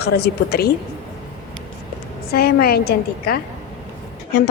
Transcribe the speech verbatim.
Rozi Putri. Saya Maya Cantika.